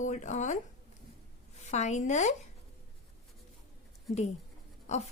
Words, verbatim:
on final day of